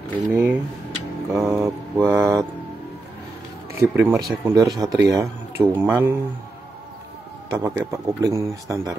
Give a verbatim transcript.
Ini uh, buat gigi primer sekunder Satria, cuman kita pakai pak kopling standar.